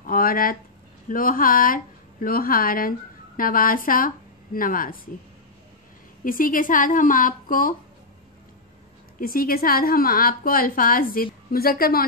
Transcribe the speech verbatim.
औरत, लोहार, लोहारन, नवासा, नवासी। इसी के साथ हम आपको इसी के साथ हम आपको अल्फाज जिद मुज़क्कर